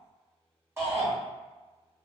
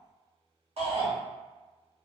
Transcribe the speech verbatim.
(no speech)